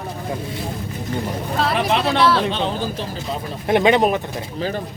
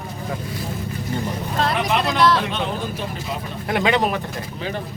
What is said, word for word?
madam ಮಾತಾಡ್ತಾರೆ madam